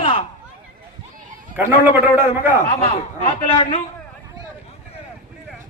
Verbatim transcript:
கண்ணவுள்ள பட்ட விடாது மகா மாத்தலாடணும்